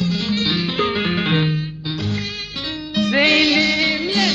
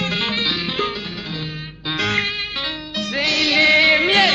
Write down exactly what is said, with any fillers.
(no speech)